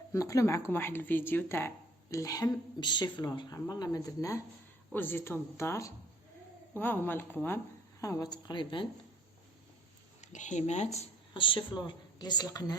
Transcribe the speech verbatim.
نقلو معكم واحد الفيديو تاع اللحم بالشيفلور، عمرنا ما درناه، وزيتون الدار. وها هما القوام، ها هو تقريبا الحيمات الشيفلور اللي سلقناه.